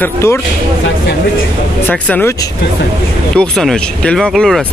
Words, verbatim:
qirq to'rt sakson uch to'qson uch. Telefon qilaverasiz.